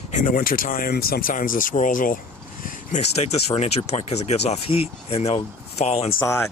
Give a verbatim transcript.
In the wintertime, sometimes the squirrels will mistake this for an entry point because it gives off heat, and they'll fall inside.